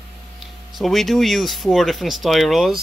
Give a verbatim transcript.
So we do use four different styros.